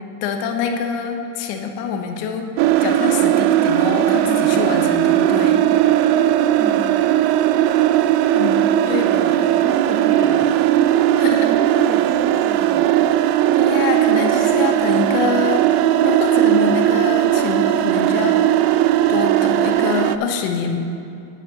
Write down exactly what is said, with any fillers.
得到那个钱的话，我们就脚踏实地一点，然后靠自己去完成，对不对？嗯，对对呀，可能就是要等一个，如果真的没有那个钱，可能就要多等一个二十年。